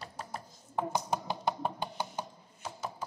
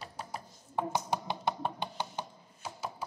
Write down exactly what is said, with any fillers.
(no speech)